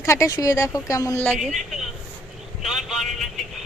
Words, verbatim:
খাটে শুয়ে দেখো কেমন লাগে।